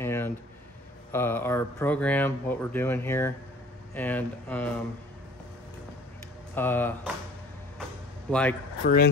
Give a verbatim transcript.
and uh, our program, what we're doing here, and um, uh, like for instance,